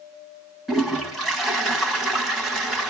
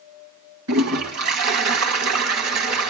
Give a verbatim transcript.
(no speech)